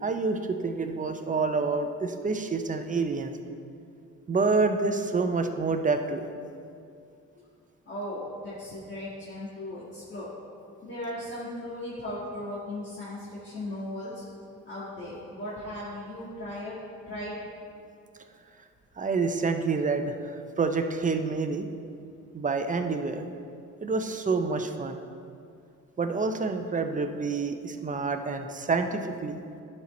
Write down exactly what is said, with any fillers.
I used to think it was all about spaceships and aliens, but there's so much more depth to it. I recently read Project Hail Mary by Andy Weir. It was so much fun, but also incredibly smart and scientifically.